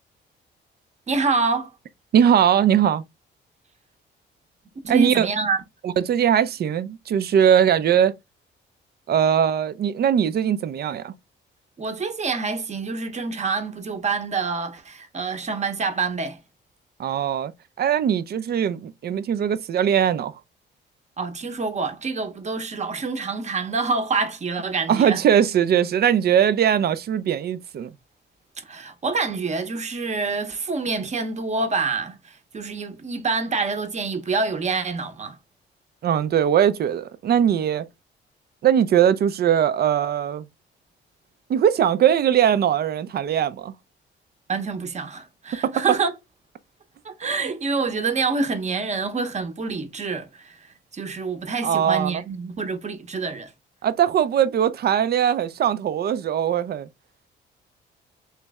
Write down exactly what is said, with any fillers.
你好，你好，你好。哎，最你有，近怎么样啊？我最近还行，就是感觉，呃，你，那你最近怎么样呀？我最近也还行，就是正常按部就班的，呃，上班下班呗。哦，哎，那你就是有有没有听说一个词叫恋爱脑？哦，听说过，这个不都是老生常谈的话题了，感啊，觉。确实确实。那你觉得恋爱脑是不是贬义词呢？我感觉就是负面偏多吧，就是一一般大家都建议不要有恋爱脑嘛。嗯，对，我也觉得。那你，那你觉得就是呃，你会想跟一个恋爱脑的人谈恋爱吗？完全不想，因为我觉得那样会很粘人，会很不理智，就是我不太喜欢粘啊人或者不理智的人。啊，但会不会比如谈恋爱很上头的时候会很